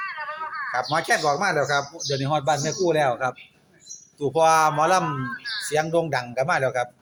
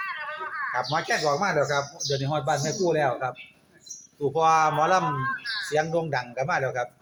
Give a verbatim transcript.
ครับหมอแค่บอกมาแล้วครับเดี๋ยวนี้ฮอดบ้านแม่กู้แล้วครับตู่พ่อหมอลำเสียงโด่งดังกันมาแล้วครับ